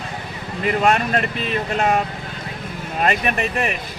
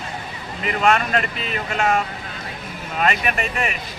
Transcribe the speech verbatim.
మీరు వాహనం నడిపి ఒకలా యాక్సిడెంట్ అయితే